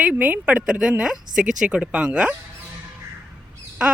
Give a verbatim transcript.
மேம்படுத்துறதுன்னு சிகிச்சை கொடுப்பாங்க.